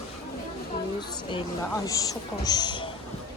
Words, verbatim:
yüz elli. Ay çok hoş.